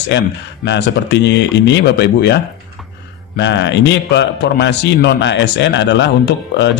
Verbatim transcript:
N. Nah, seperti ini Bapak Ibu ya. Nah, ini formasi non A S N adalah untuk uh,